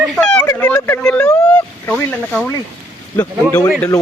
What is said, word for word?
Tagilok, tagilok. Kawil lang nakahuli. Loh, ang dawil dalawa.